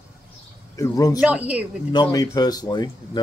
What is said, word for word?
It runs. Not you. With the not dog. Me personally. No.